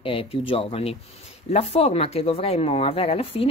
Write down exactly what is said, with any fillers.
eh, più giovani. La forma che dovremmo avere alla fine